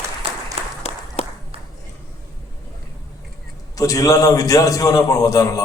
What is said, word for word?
તો જિલ્લાના વિદ્યાર્થીઓને પણ વધારે લાભ